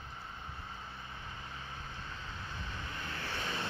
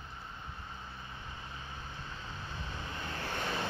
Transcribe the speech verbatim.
(no speech)